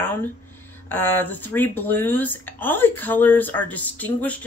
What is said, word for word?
brown. Uh, the three blues, all the colors are distinguished